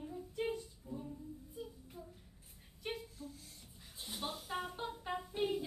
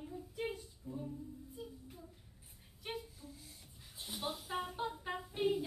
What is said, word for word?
Teaspoon, teaspoon, bota, bota, pilha.